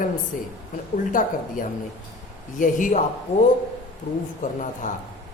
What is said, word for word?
से, मैंने उल्टा कर दिया हमने, यही आपको प्रूफ करना था।